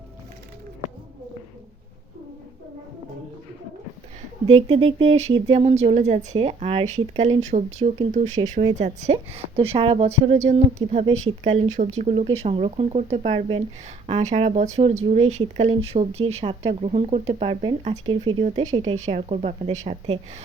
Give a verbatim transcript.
দেখতে দেখতে শীত যেমন চলে যাচ্ছে আর শীতকালীন সবজিও কিন্তু শেষ হয়ে যাচ্ছে। তো সারা বছরের জন্য কিভাবে শীতকালীন সবজিগুলোকে সংরক্ষণ করতে পারবেন, সারা বছর জুড়েই শীতকালীন সবজির স্বাদটা গ্রহণ করতে পারবেন, আজকের ভিডিওতে সেটাই শেয়ার করব আপনাদের সাথে।